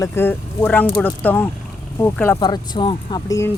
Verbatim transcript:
உரம் கொடுத்தோம், பூக்களை பறித்தோம் அப்படின்னு